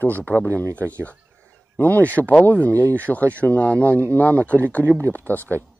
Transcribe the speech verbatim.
тоже проблем никаких. Но мы еще половим, я еще хочу на, на, на, на калибле потаскать.